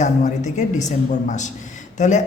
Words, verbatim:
জানুয়ারি থেকে ডিসেম্বর মাস। তাহলে